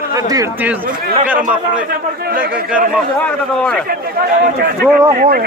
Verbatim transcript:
دير تيز غير مفروض لا غير مفروض